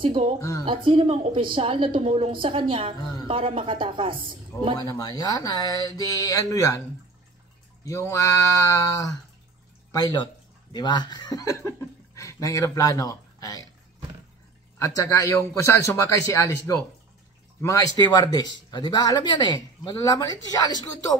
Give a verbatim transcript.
Sigo ah. at sino mang opisyal na tumulong sa kanya ah. para makatakas. Oo nga naman yan. Eh, di ano yan? Yung uh, pilot, di ba? ng eroplano. Ay. At saka yung kung saan sumakay si Alice Go. Mga stewardess. Ah, di ba? Alam yan eh. Malalaman ito si Alice Go ito.